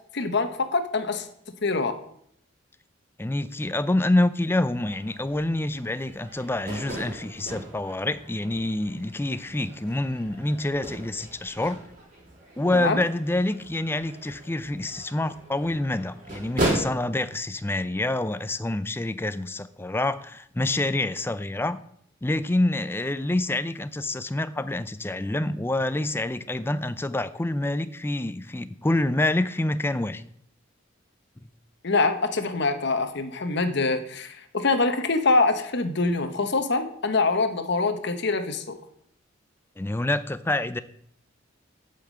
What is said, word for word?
في البنك فقط أم أستثمرها؟ يعني كي أظن أنه كلاهما. يعني أولا يجب عليك أن تضع جزءا في حساب طوارئ، يعني لكي يكفيك من من ثلاثة إلى ست أشهر. نعم. وبعد ذلك يعني عليك التفكير في الاستثمار طويل المدى، يعني مثل صناديق استثمارية وأسهم شركات مستقرة، مشاريع صغيرة. لكن آه، ليس عليك أن تستثمر قبل أن تتعلم، وليس عليك أيضا أن تضع كل مالك في في كل مالك في مكان واحد. نعم، أتفق معك أخي محمد. وفي نظرك كيف أتفادى الديون، خصوصا أن عروض القروض كثيرة في السوق؟ يعني هناك قاعدة